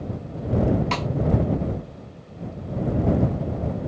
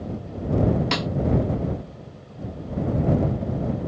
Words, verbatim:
(no speech)